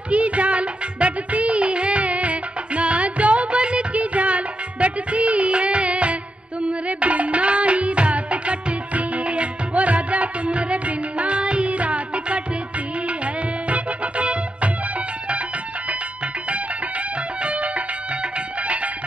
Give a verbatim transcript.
की जाल डटती है, ना जौवन की जाल डटती है, तुमरे बिना ही रात कटती है, वो राजा तुमरे बिना ही रात कटती है।